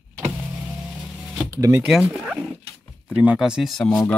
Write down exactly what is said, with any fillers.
Demikian, terima kasih, semoga